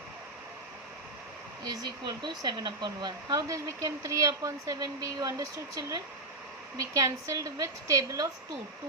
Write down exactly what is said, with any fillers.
is equal to seven upon one. How this became three upon seven b? You understood, children? We cancelled with table of two. two